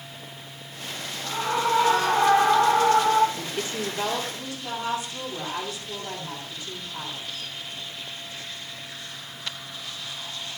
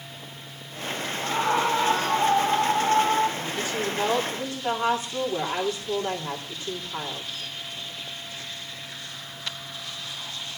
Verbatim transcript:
Between developing the hospital, where I was told I had fifteen piles.